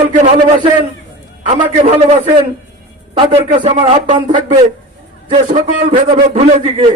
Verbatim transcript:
দলকে ভালোবাসেন, আমাকে ভালোবাসেন, তাদের কাছে আমার আহ্বান থাকবে যে সকল ভেদাভেদ ভুলে দিকে